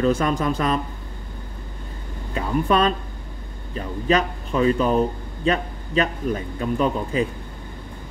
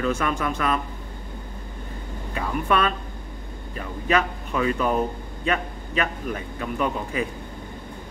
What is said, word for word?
到三三三，減翻由一去到一一零咁多個 K。